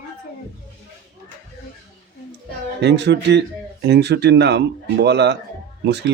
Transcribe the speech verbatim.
হিংসুটি হিংসুটির নাম বলা মুশকিল।